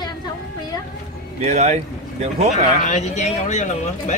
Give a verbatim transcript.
Em sống bia. Bia đây, tiệm thuốc hả? À, chị Trang đâu đó vô lần